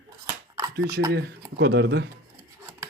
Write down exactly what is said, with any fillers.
Kutu içeriği bu kadardı.